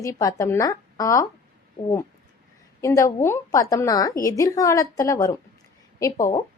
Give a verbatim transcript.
இது பார்த்தோம்னா ஆ உம். இந்த உம் பார்த்தோம்னா எதிர்காலத்தில் வரும். இப்போ